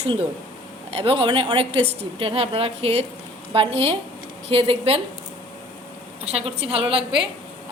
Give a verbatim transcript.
সুন্দর এবং অনেক অনেক টেস্টি পিঠাটা আপনারা খেয়ে বানিয়ে খেয়ে দেখবেন। আশা করছি ভালো লাগবে।